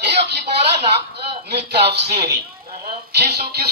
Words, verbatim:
Hiyo kiborana ni tafsiri. Kisu kisu